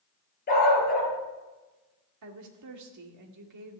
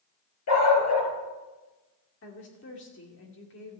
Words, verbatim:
I was thirsty, and you gave